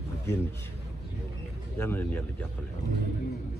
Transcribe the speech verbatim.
génn ci yal na leen yàlla jàppale.